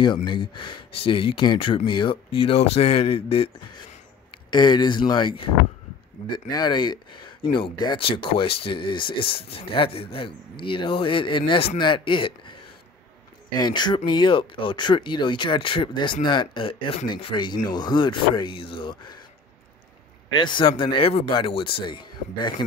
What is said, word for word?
up, nigga. Shit, you can't trip me up. You know what I'm saying? It, it, it is like now they, you know, gotcha question. It's it's that like, you know, it, and that's not it. And trip me up or trip, you know, you try to trip. That's not an ethnic phrase, you know, a hood phrase, or that's something everybody would say back in.